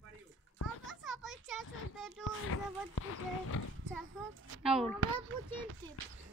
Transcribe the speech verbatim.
Oh.